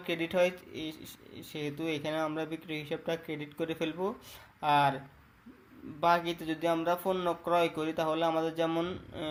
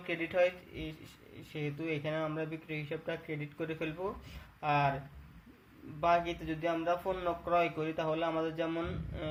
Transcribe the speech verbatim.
Credit হয় সেহেতু এখানে আমরা বিক্রয় হিসাবটা ক্রেডিট করে ফেলবো। আর বাকিতে যদি আমরা পণ্য ক্রয় করি তাহলে আমাদের যেমন